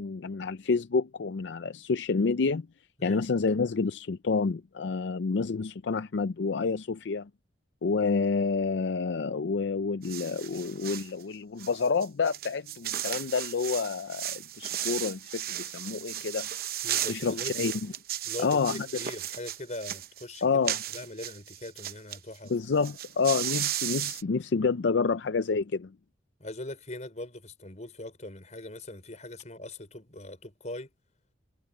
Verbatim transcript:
من على الفيسبوك ومن على السوشيال ميديا، يعني مثلا زي مسجد السلطان، آه، مسجد السلطان أحمد وآيا صوفيا و... و... وال... وال... وال... والبازارات بقى بتاعتهم والكلام ده اللي هو البسكور، ولا مش فاكر بيسموه ايه كده، تشرب شاي. اللي هو اه بوتيك حاجة كبير، حاجة كده تخش كده اه كلها مليانة انتيكات ومليانة تحف. بالظبط. اه نفسي نفسي نفسي بجد اجرب حاجة زي كده. عايز اقول لك في هناك برضه في اسطنبول في اكتر من حاجة، مثلا في حاجة اسمها قصر توب توب كاي،